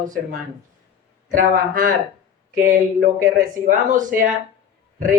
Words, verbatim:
hermanos. Trabajar, que lo que recibamos sea